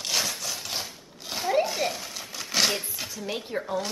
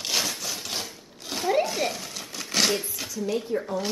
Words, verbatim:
What is it? It's to make your own